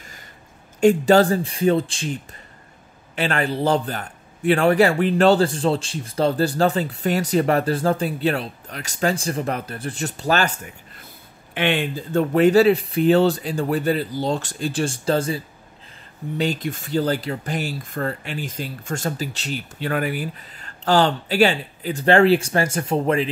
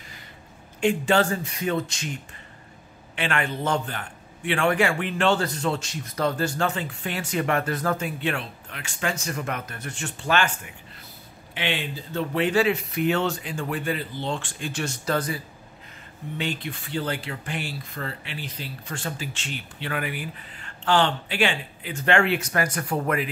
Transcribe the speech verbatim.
it doesn't feel cheap. And I love that. You know, again, we know this is all cheap stuff. There's nothing fancy about it. There's nothing, you know, expensive about this. It's just plastic. And the way that it feels and the way that it looks, it just doesn't make you feel like you're paying for anything, for something cheap. You know what I mean? Um, again, it's very expensive for what it